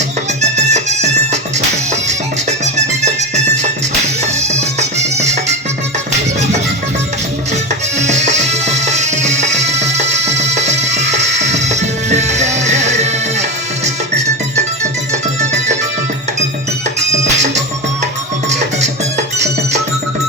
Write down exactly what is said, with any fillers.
(no speech)